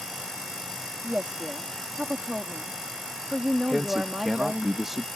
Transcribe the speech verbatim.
Yes, dear. Papa told me. For you know you are my home.